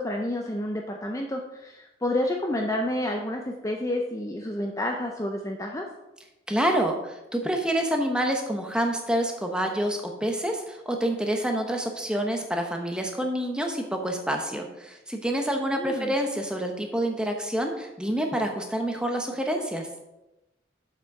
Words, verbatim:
para niños en un departamento. ¿Podrías recomendarme algunas especies y sus ventajas o desventajas? Claro, ¿tú prefieres animales como hámsters, cobayos o peces o te interesan otras opciones para familias con niños y poco espacio? Si tienes alguna Mm, preferencia sobre el tipo de interacción, dime para ajustar mejor las sugerencias.